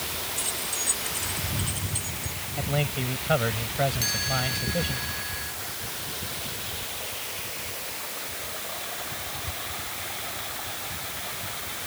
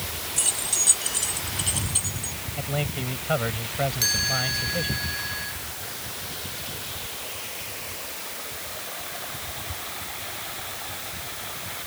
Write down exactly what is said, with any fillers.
At length he recovered his presence of mind sufficient.